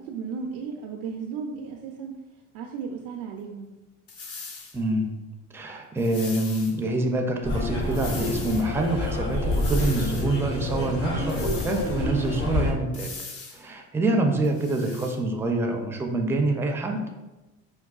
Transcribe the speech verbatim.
باخد منهم إيه أو أجهّز لهم إيه أساسًا عشان يبقى سهل عليهم. إمم. آمم، جهّزي بقى كارت بسيط كده عليه اسم المحل وحساباتِك، واطلبي من الزبون بقى يصور نفسه أو الكارت وينزّل صورة ويعمل tag. هدية رمزية كده زي خصم صغير أو مشروب مجاني لأي حد.